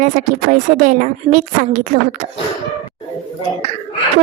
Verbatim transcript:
साठी पैसे द्यायला मीच सांगितलं होतं.